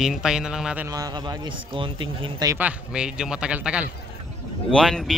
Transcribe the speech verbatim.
Hintayin na lang natin mga kabagis. Konting hintay pa. Medyo matagal-tagal. one B